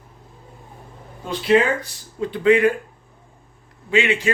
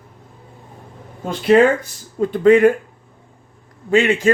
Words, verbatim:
Those carrots with the beta, beta carrots.